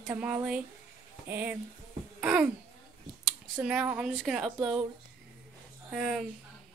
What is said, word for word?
tamale, and so now I'm just gonna upload um